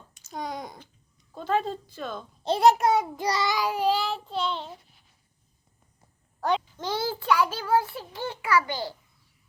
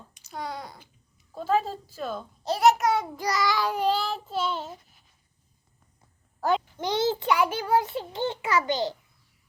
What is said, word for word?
কোথায় ধুচ্ছো? কি খাবে?